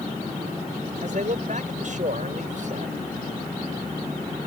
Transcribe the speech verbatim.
As they looked back at the shore, Elise said,